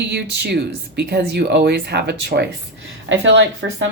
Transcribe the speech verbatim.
you choose? Because you always have a choice. I feel like for some